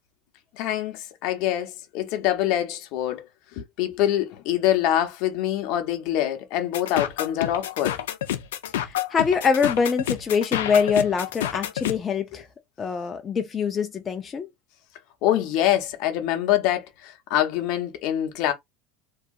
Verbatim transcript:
Thanks, I guess. It's a double edged sword. People either laugh with me or they glare, and both outcomes are awkward. Have you ever been in a situation where your laughter actually helped uh, diffuses the tension? Oh, yes, I remember that argument in class.